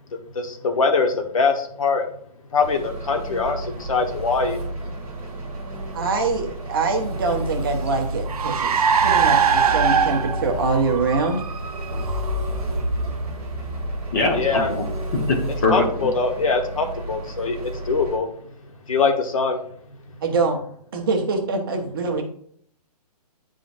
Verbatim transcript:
the, the, the weather is the best part, probably in the country, honestly, besides Hawaii. I I don't think I'd like it because it's pretty much the same temperature all year round. Yeah, it's yeah. comfortable. It's comfortable though. Yeah, it's comfortable, so it's doable. If you like the sun. I don't. I really.